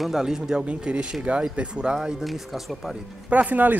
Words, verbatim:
vandalismo de alguém querer chegar e perfurar e danificar sua parede. Para finalizar,